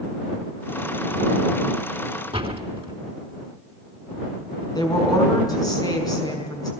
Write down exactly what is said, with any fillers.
They were ordered to save San Francisco.